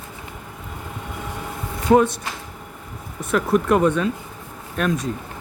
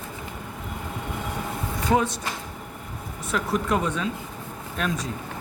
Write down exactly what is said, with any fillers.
first उसका खुद का वज़न एम जी